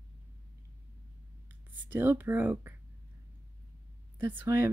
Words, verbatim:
Still broke. That's why I'm